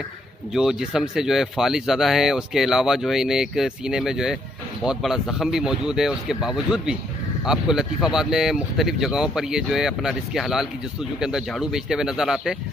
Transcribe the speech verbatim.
जो जिस्म से जो है फालिज ज़्यादा है, उसके अलावा जो है इन्हें एक सीने में जो है बहुत बड़ा ज़ख़म भी मौजूद है। उसके बावजूद भी आपको लतीफ़ाबाद में मुख्तलिफ़ जगहों पर ये जो है अपना रिज़्क़ हलाल की जस्तजू के अंदर झाड़ू बेचते हुए नज़र आते हैं।